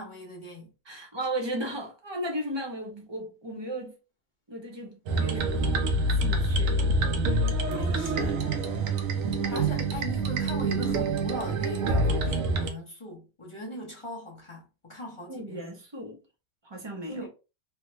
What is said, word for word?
漫威的电影。啊，我知道啊，那就是漫威，我我我没有，我对这个没有兴趣。而且，哎，你有没有看过一个很古老的电影叫做《土元素》？我觉得那个超好看，我看了好几遍。元素好像没有。